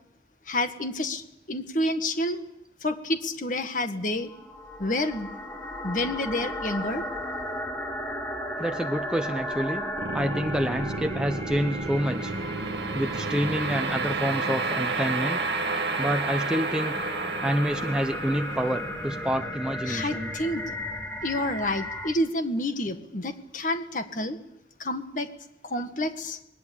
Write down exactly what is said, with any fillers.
as infus- influential for kids today as they were when they were younger? That's a good question, actually. I think the landscape has changed so much with streaming and other forms of entertainment, but I still think animation has a unique power to spark I imagination. think you're right. It is a medium that can tackle complex, complex